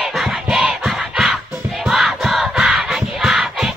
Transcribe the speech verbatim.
(no speech)